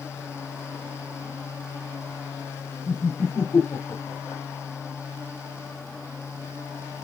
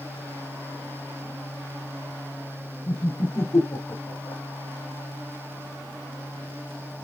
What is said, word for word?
(no speech)